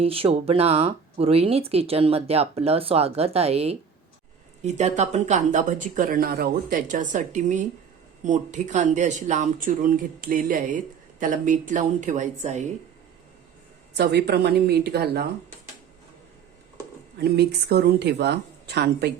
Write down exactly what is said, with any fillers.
मी शोभना गृहिणीज किचनमध्ये आपलं स्वागत आहे। इथे आता आपण कांदा भाजी करणार आहोत। त्याच्यासाठी मी मोठे कांदे असे लांब चिरून घेतलेले आहेत। त्याला मीठ लावून ठेवायचं आहे। चवीप्रमाणे मीठ घाला आणि मिक्स करून ठेवा छानपैकी।